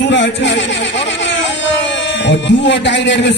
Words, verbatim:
और दो टाइगर में